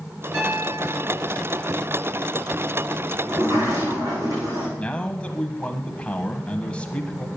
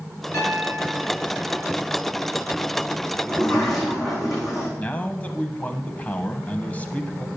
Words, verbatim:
Now that we've won the power and are sweeping up